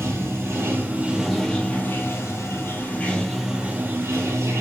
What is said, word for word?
(no speech)